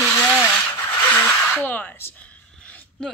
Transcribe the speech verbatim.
claw with claws.